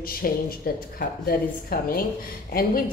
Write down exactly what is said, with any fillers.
change that, that is coming, and we